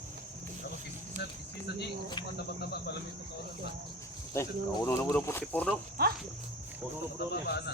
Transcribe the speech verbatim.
Ako kisisa, kisisa ni, kung taba-taba, palamit mo kaunan ba? Tay, kaunan na mo daw forty-four daw? Ha? Kaunan na mo daw.